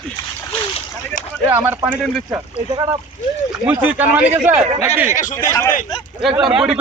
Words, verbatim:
এ আমার পানি টেন দিচ্ছে এই জায়গাটা মুছি কানমানি গেছে নাকি এক তোর বডি